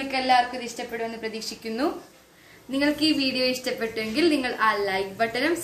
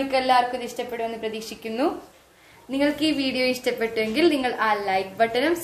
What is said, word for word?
എല്ലാവർക്കും ഇത് ഇഷ്ടപ്പെടുമെന്ന് പ്രതീക്ഷിക്കുന്നു. നിങ്ങൾക്ക് ഈ വീഡിയോ ഇഷ്ടപ്പെട്ടെങ്കിൽ നിങ്ങൾ ആ ലൈക്ക് ബട്ടണും